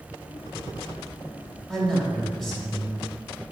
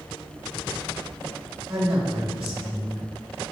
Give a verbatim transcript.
Another